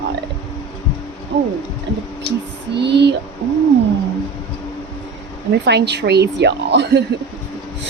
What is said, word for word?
Oh, and the P C. Oh, let me find trays, y'all.